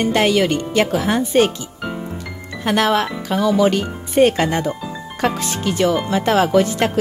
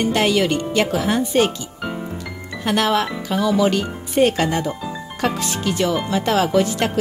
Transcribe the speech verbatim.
現代より約半世紀、花輪、籠盛り、生花など各式場またはご自宅